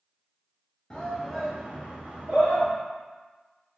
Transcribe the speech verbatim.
(no speech)